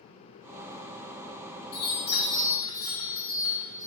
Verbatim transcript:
(no speech)